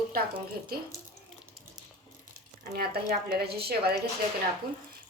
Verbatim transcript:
तूप टाकून घेते आणि आता हे आपल्याला जे शेवाळे घेतले होते ना आपण